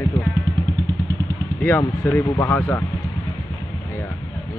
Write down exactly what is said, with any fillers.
Itu diam seribu bahasa. Ya.